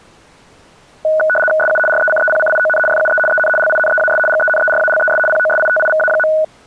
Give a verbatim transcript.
(no speech)